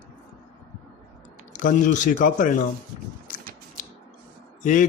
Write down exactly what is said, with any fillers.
कंजूसी का परिणाम। एक